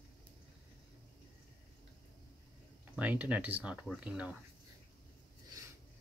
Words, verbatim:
My internet is not working now.